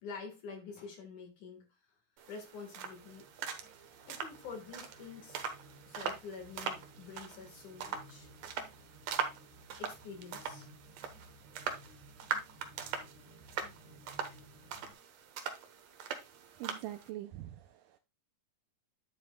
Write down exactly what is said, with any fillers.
life like decision making, responsibility. I think for these things, self learning brings us so much experience. Exactly.